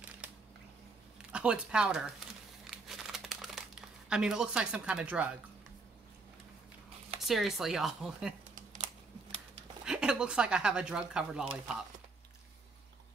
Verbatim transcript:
Oh, it's powder. I mean, it looks like some kind of drug. Seriously, y'all. It looks like I have a drug-covered lollipop.